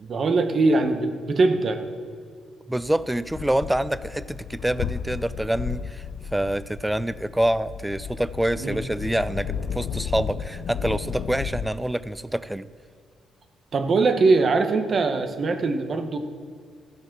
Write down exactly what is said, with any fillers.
بقول لك ايه يعني بت- بتبدع. بالظبط، بتشوف لو انت عندك حتة الكتابة دي تقدر تغني، فتتغني بإيقاع، ت- صوتك كويس يا باشا، دي انك في وسط اصحابك حتى لو صوتك وحش احنا هنقول لك ان صوتك حلو. طب بقول لك ايه، عارف انت، سمعت ان برضو